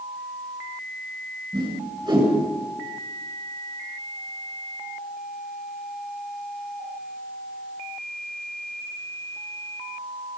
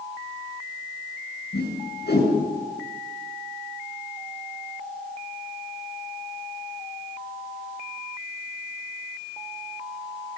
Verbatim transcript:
(no speech)